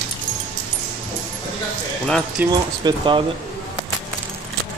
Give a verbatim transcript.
Un attimo, aspettate.